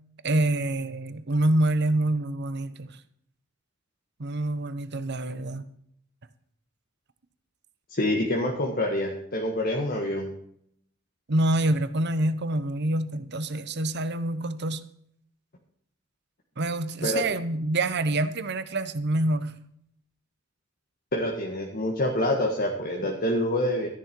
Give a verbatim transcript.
Eh, unos muebles muy, muy bonitos, muy, muy bonitos, la verdad. Sí, ¿y qué más comprarías? ¿Te comprarías un avión? No, yo creo que un avión es como muy ostentoso y eso sale muy costoso. Me gusta, o Pero, sea, viajaría en primera clase, mejor. pero tienes mucha plata, o sea, puedes darte el lujo de